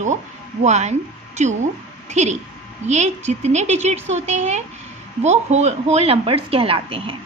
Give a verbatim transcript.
तो one two three, ये जितने डिजिट्स होते हैं वो होल होल नंबर्स कहलाते हैं।